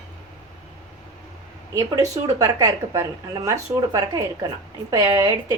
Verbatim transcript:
எப்படி சூடு பறக்க இருக்குது பாருங்கள், அந்த மாதிரி சூடு பறக்க இருக்கணும். இப்போ எடுத்து